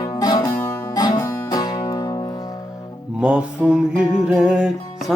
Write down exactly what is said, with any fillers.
Masum yürek